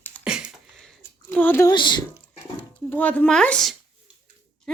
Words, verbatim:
বদস বদমাস